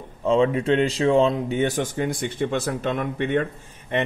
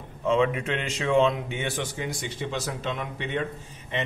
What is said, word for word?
our D to A ratio on D S O screen sixty percent turn on period, and